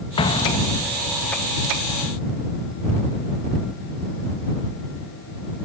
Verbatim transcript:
(no speech)